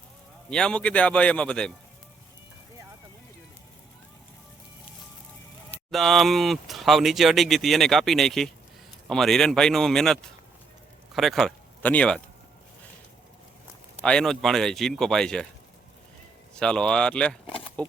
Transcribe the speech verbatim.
ત્યાં મૂકી દે આ ભાઈ એમાં બધા આમ હાવ નીચે અડી ગઈ હતી એને કાપી નાખી. અમારા હિરેનભાઈનું મહેનત ખરેખર ધન્યવાદ. આ એનો જ ભાણેજ જીનકો ભાઈ છે. ચાલો આ એટલે